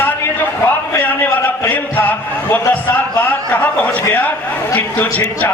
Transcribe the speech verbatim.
ये जो ख्वाब में आने वाला प्रेम था वो दस साल बाद कहाँ पहुँच गया कि तुझे